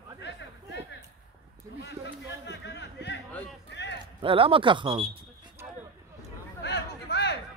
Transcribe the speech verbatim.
למה ככה?